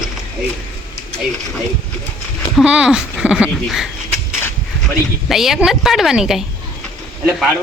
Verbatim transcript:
હા એક નથી પાડવાની કઈ એટલે